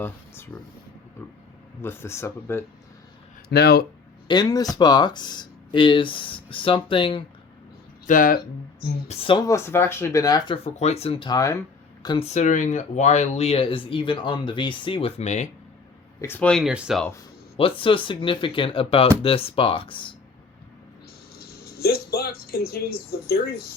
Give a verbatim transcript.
let's lift this up a bit. Now, in this box is something that some of us have actually been after for quite some time, considering why Leah is even on the V C with me. Explain yourself. What's so significant about this box? This box contains the very